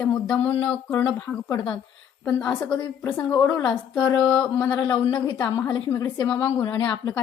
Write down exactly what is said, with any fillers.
त्या मुद्दामून करणं भाग पडतात. पण असं कधी प्रसंग ओढवलाच तर मनाला लावून न घेता महालक्ष्मीकडे सेवा मागून आणि आपलं